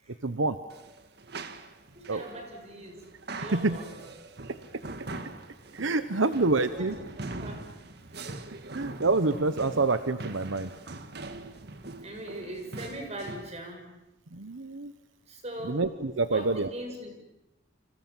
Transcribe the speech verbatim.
It's a bone. Oh, How much is it is? How much? I have no idea. That was the first answer that came to my mind. I mean, it's semi-valid, yeah. The next So, is that I what got the begins with